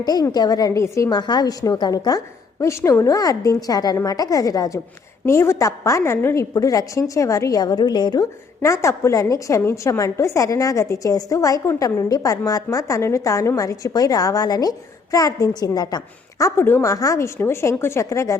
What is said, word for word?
అంటే ఇంకెవరండి, శ్రీ మహావిష్ణువు కనుక విష్ణువును అర్థించారనమాట గజరాజు. నీవు తప్ప నన్ను ఇప్పుడు రక్షించేవారు ఎవరూ లేరు, నా తప్పులన్నీ క్షమించమంటూ శరణాగతి చేస్తూ వైకుంఠం నుండి పరమాత్మ తనను తాను మరిచిపోయి రావాలని ప్రార్థించిందట. అప్పుడు మహావిష్ణువు శంకుచక్ర గద